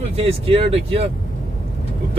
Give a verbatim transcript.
Aqui à esquerda, aqui, ó.